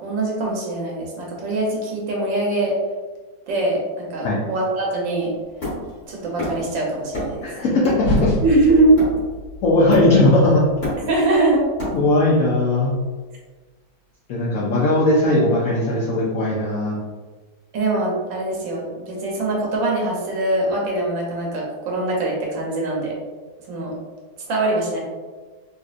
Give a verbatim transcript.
同じかもしれないです。なんかとりあえず聞いて盛り上げて、なんかはい。終わった後にちょっとバカにしちゃうかもしれないです。怖いな。怖いな。で、なんか真顔で最後バカにされそうで怖いな。え、でも、あれですよ。別にそんな言葉に発するわけでもなく、なんか心の中でって感じなんで、その、伝わりはしない。